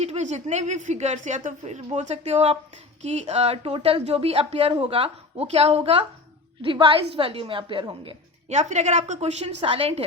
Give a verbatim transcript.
Sheet में जितने भी फिगर्स, या तो फिर बोल सकते हो आप कि टोटल जो भी अपीयर होगा वो क्या होगा, रिवाइज्ड वैल्यू में अपीयर होंगे। या फिर अगर आपका क्वेश्चन साइलेंट है